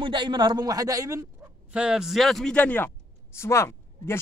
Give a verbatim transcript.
دائما هربوا واحد دائما في زيارة ميدانية سواء ديال